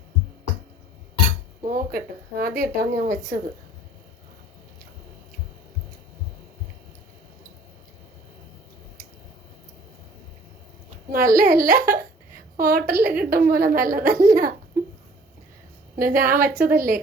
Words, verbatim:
നോക്കട്ടെ, ആദ്യമായിട്ടാണ് ഞാൻ വെച്ചത്. നല്ലതല്ല, ഹോട്ടലിൽ കിട്ടും പോലെ നല്ലതല്ല. ഞാൻ വെച്ചതല്ലേ.